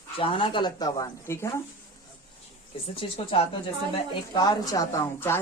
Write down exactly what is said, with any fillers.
चाहना का लगता हुआ, ठीक है ना। किसी चीज को चाहते हो, जैसे मैं एक कार चाहता हूँ,